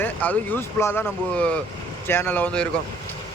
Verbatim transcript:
அது யூஸ்ஃபுல்லாக தான் நம்ம சேனலில் வந்து இருக்கும்.